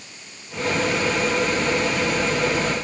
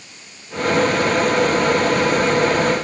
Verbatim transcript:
(no speech)